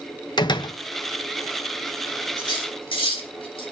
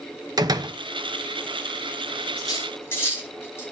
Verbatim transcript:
(no speech)